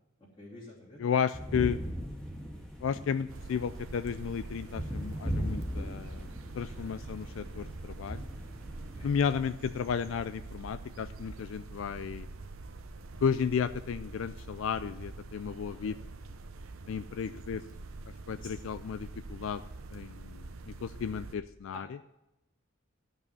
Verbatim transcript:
Ok, exatamente. Eu acho que eu acho que é muito possível que até dois mil e trinta haja, haja muita transformação nos setores de trabalho, nomeadamente quem trabalha na área de informática. Acho que muita gente vai. Que hoje em dia até tem grandes salários e até tem uma boa vida, tem empregos desses. Acho que vai ter aqui alguma dificuldade em, em conseguir manter-se na área.